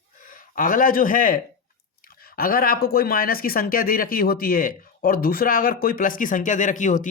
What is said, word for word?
अगला जो है, अगर आपको कोई माइनस की संख्या दे रखी होती है और दूसरा अगर कोई प्लस की संख्या दे रखी होती है